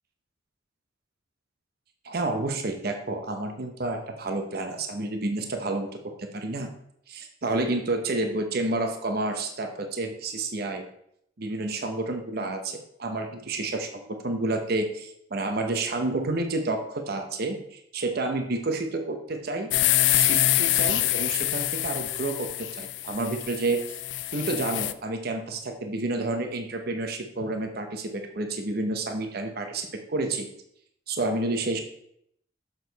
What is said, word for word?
হ্যাঁ, অবশ্যই। দেখো আমার কিন্তু একটা ভালো প্ল্যান আছে। আমি যদি বিজনেসটা ভালো মতো করতে পারি না, তাহলে কিন্তু হচ্ছে যে চেম্বার অফ কমার্স, তারপর হচ্ছে এফবিসিসিআই, বিভিন্ন যে সংগঠনগুলো আছে, আমার কিন্তু সেসব সংগঠনগুলোতে মানে আমার যে সাংগঠনিক যে দক্ষতা আছে সেটা আমি বিকশিত করতে চাই, শিখতে চাই এবং সেখান থেকে আরো গ্রো করতে চাই। আমার ভিতরে যে, তুমি তো জানো আমি ক্যাম্পাস থাকতে বিভিন্ন ধরনের এন্টারপ্রেনারশিপ প্রোগ্রামে পার্টিসিপেট করেছি, বিভিন্ন সামিটে আমি পার্টিসিপেট করেছি। সো আমি যদি সেই